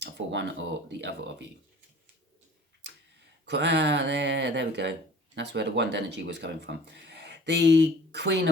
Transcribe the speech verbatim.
for one or the other of you. Ah, there, there we go. That's where the one energy was coming from. The Queen